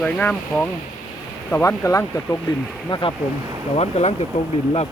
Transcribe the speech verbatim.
สวยงามของตะวันกำลังจะตกดินนะครับผมตะวันกำลังจะตกดินแล้ว